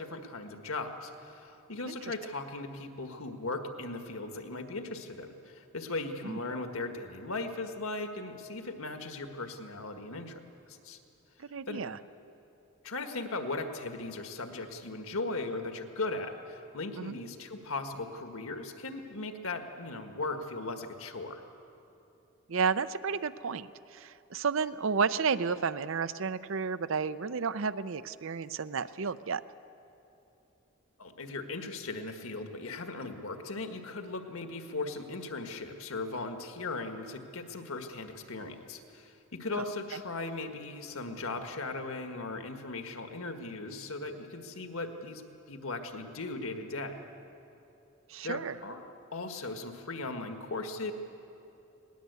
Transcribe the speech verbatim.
different kinds of jobs. You can also try talking to people who work in the fields that you might be interested in. This way you can learn what their daily life is like and see if it matches your personality and interests. Good idea. Then try to think about what activities or subjects you enjoy or that you're good at. Linking mm-hmm. these two possible careers can make that, you know, work feel less like a chore. Yeah, that's a pretty good point. So then, what should I do if I'm interested in a career, but I really don't have any experience in that field yet? Well, if you're interested in a field, but you haven't really worked in it, you could look maybe for some internships or volunteering to get some firsthand experience. You could also try maybe some job shadowing or informational interviews so that you can see what these people actually do day to day. There Sure. are also some free online courses